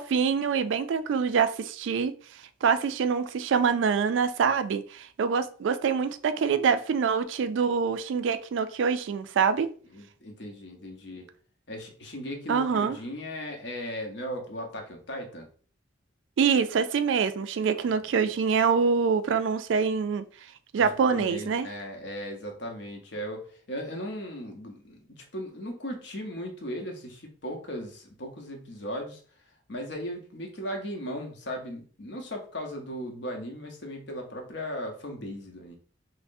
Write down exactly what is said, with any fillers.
fofinho e bem tranquilo de assistir. Tô assistindo um que se chama Nana, sabe? Eu gos- gostei muito daquele Death Note do Shingeki no Kyojin, sabe? Entendi, entendi. É, Shi- Shingeki no Aham. Kyojin é, é, não é o, o Attack on Titan? Isso, esse mesmo. Shingeki no Kyojin é o pronúncia em Em japonês, japonês, né? é, é exatamente. É, eu, eu, eu não, tipo, não curti muito ele, assisti poucas, poucos episódios, mas aí eu meio que larguei mão, sabe? Não só por causa do, do anime, mas também pela própria fanbase do anime.